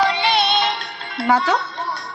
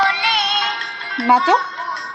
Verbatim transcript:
নাচো।